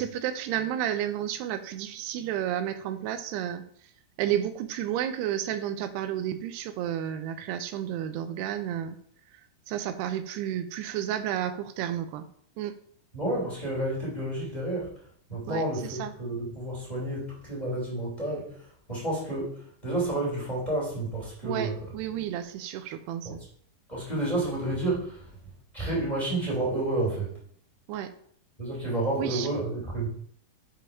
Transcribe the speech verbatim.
C'est peut-être finalement l'invention la plus difficile à mettre en place. Elle est beaucoup plus loin que celle dont tu as parlé au début sur euh, la création d'organes. Ça, ça paraît plus, plus faisable à court terme, quoi. Mm. Non, ouais, parce qu'il y a une réalité biologique derrière. Ouais, Maintenant, le c'est fait ça. de, de pouvoir soigner toutes les maladies mentales, moi, je pense que déjà, ça relève du fantasme, parce que, euh, Ouais, oui, oui, là, c'est sûr, je pense. parce, parce que déjà, ça voudrait dire créer une machine qui rend heureux, en fait. Ouais, C'est-à-dire qui va rendre oui. heureux l'être humain.